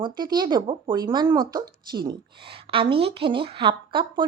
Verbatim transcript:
মধ্যে দিয়ে দেব পরিমাণ মতো চিনি। আমি এখানে হাফ কাপ